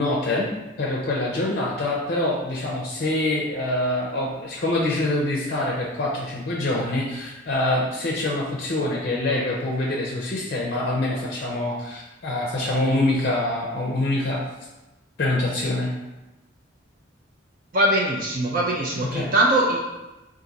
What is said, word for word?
note per quella giornata, però diciamo se eh, ho- siccome ho deciso di stare per quattro cinque giorni, eh, se c'è una funzione che lei può vedere sul sistema, almeno facciamo, eh, facciamo un'unica un'unica prenotazione. Va benissimo, va benissimo. Ok? Intanto